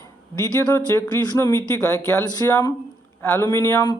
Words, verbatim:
দ্বিতীয়ত হচ্ছে Krishna মৃত্তিকায় calcium, aluminium,